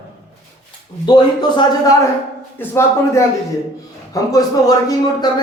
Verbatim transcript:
दो ही तो साझेदार हैं, इस बात पर भी ध्यान दीजिए। हमको इसमें वर्किंग नोट करने